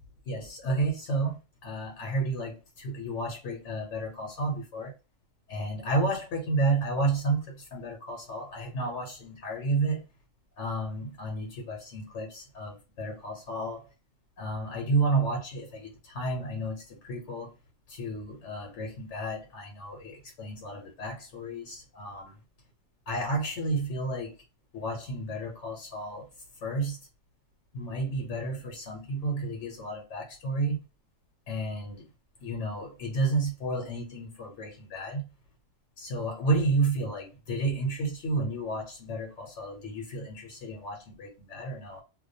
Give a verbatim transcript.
Yes. Okay. So uh, I heard you like to you watched Break uh, Better Call Saul before, and I watched Breaking Bad. I watched some clips from Better Call Saul. I have not watched the entirety of it. Um, on YouTube, I've seen clips of Better Call Saul. Um, I do want to watch it if I get the time. I know it's the prequel to uh, Breaking Bad. I know it explains a lot of the backstories. Um, I actually feel like watching Better Call Saul first might be better for some people because it gives a lot of backstory, and you know it doesn't spoil anything for Breaking Bad. So what do you feel like? Did it interest you when you watched Better Call Saul? Did you feel interested in watching Breaking Bad or no?